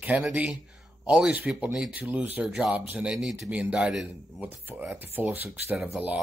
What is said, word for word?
Kennedy. All these people need to lose their jobs, and they need to be indicted with the, at the fullest extent of the law.